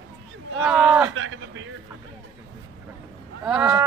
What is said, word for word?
Ah. Back of the beer. Ah.